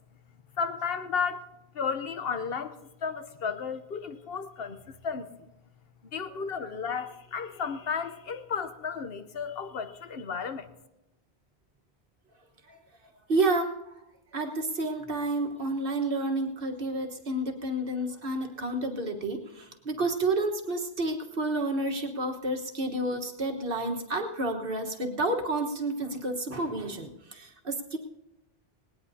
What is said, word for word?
Sometimes that purely online system struggle to enforce consistency due to the relaxed and sometimes impersonal nature of virtual environments. Yeah, at the same time, online learning cultivates independence and accountability because students must take full ownership of their schedules, deadlines, and progress without constant physical supervision. A skill